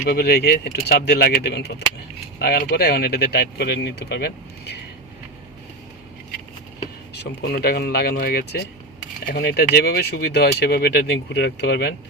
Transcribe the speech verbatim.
এভাবে রেখে একটু চাপ দিয়ে লাগিয়ে দেবেন প্রথমে। লাগানোর পরে এখন এটাতে টাইট করে নিতে পারবেন। সম্পূর্ণটা এখন লাগানো হয়ে গেছে। এখন এটা যেভাবে সুবিধা হয় সেভাবে এটা দিয়ে ঘুরে রাখতে পারবেন।